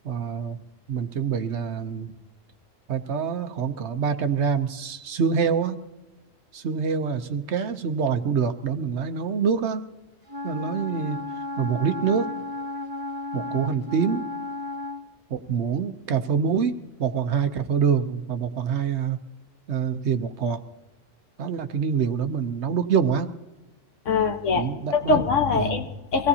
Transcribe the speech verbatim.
Ờ, mình chuẩn bị là phải có khoảng cỡ ba trăm gram xương heo á, xương heo hay là xương cá, xương bò cũng được, để mình lấy nấu nước á. Mình lấy một lít nước, một củ hành tím, một muỗng cà phê muối, một phần hai cà phê đường và một phần hai à, à, thìa bột ngọt. Đó là cái nguyên liệu để mình nấu nước dùng á. À dạ, Ừ, đó, nói đó, chung đó là ừ. em em